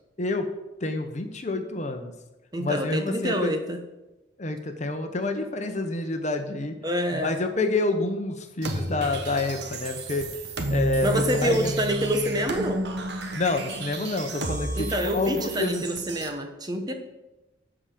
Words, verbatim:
Eu tenho vinte e oito anos, mas Então, eu tenho mesmo assim trinta e eu peguei. oito. É, tem, um- tem uma diferençazinha de idade aí, mas É. eu peguei alguns filmes da, da época, né? Porque é, Mas você meu viu o pai. Titanic no cinema, não? Não, no cinema não, tô falando aqui, Então, tipo, eu vi algo. Titanic no cinema. Tinha